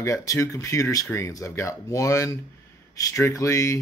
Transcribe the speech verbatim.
I've got two computer screens. I've got one strictly